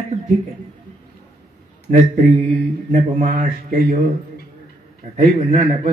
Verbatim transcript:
ठीक है न स्त्री न पुमांश्चैव तथैव न